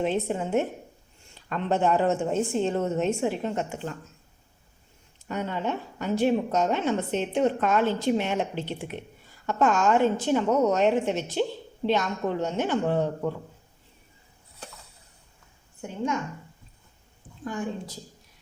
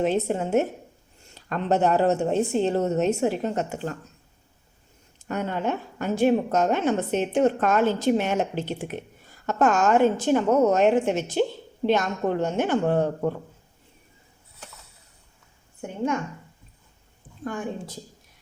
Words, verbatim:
வயசுலேருந்து ஐம்பது அறுபது வயசு எழுபது வயசு வரைக்கும் கற்றுக்கலாம். அதனால் அஞ்சே முக்காவை நம்ம சேர்த்து ஒரு கால் இன்ச்சு மேலே பிடிக்கிறதுக்கு, அப்போ ஆறு இன்ச்சு நம்ம உயரத்தை வச்சு இப்படி ஆம்கோல் வந்து நம்ம போடுறோம். சரிங்களா? ஆறு இன்ச்சு